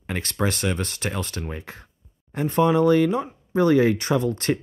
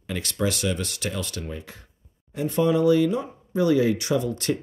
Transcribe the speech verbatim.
an express service to Elsternwick. And finally, not really a travel tip